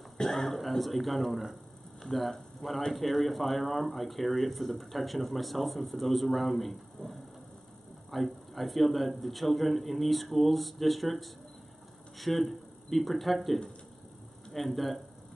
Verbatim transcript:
and as a gun owner, that when I carry a firearm, I carry it for the protection of myself and for those around me. I, I feel that the children in these schools districts should be protected, and that